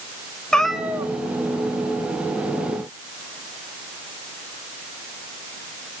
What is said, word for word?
(no speech)